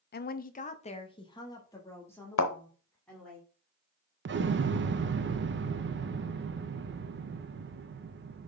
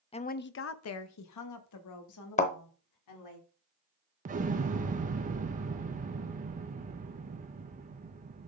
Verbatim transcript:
And when he got there, he hung up the robes on the wall and lay